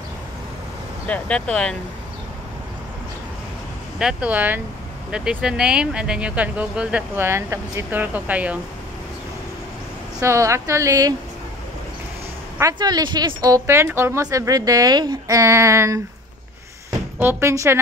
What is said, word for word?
The, that one. That one. That is the name, and then you can Google that one. Tapos i-tour ko kayo. So, actually, actually, she is open almost every day. And, open siya na